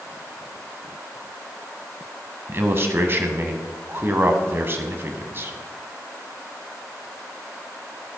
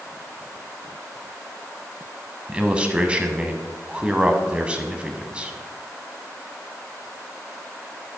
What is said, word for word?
Illustration may clear up their significance.